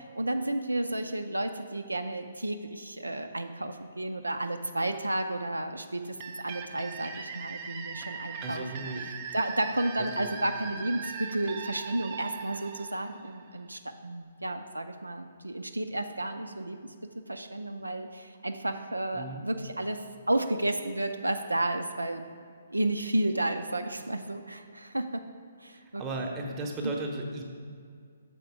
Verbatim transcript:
Und dann sind wir solche Leute, die gerne täglich äh, einkaufen gehen oder alle zwei Tage oder spätestens alle drei, sage ich mal, wenn wir schon Also einkaufen. du, Da, da kommt dann also gar keine Lebensmittelverschwendung erstmal sozusagen, entsta- ja, sage ich mal, die entsteht erst gar nicht, so Lebensmittelverschwendung, weil einfach äh, mhm. wirklich alles aufgegessen wird, was da ist, weil eh nicht viel da ist, sag ich mal so. aber äh, das bedeutet,